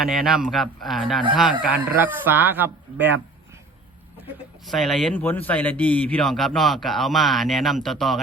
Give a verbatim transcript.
แนะนำครับด้านทางการรักษาครับแบบใส่ละเห็นผลใส่ละดีพี่น้องครับเนาะก็เอามาแนะนำต่อๆกัน